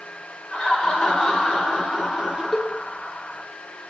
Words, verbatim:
(no speech)